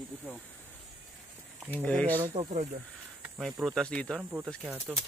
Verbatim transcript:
Yun guys, may prutas dito. Anong prutas kaya to?